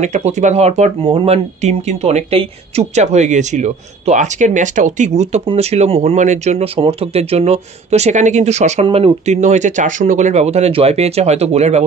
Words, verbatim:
অনেকটা প্রতিবাদ হওয়ার পর মোহনবাগান টিম কিন্তু অনেকটাই চুপচাপ হয়ে গিয়েছিল। তো আজকের ম্যাচটা অতি গুরুত্বপূর্ণ ছিল মোহনবাগানের জন্য, সমর্থকদের জন্য। তো সেখানে কিন্তু সসম্মানে উত্তীর্ণ হয়েছে, চার শূন্য গোলের ব্যবধানে জয় পেয়েছে। হয়তো গোলের